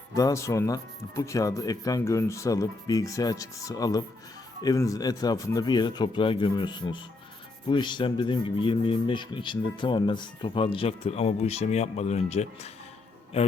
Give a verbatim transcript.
Daha sonra bu kağıdı ekran görüntüsü alıp bilgisayar çıktısı alıp evinizin etrafında bir yere toprağa gömüyorsunuz. Bu işlem dediğim gibi yirmi yirmi beş gün içinde tamamen toparlayacaktır. Ama bu işlemi yapmadan önce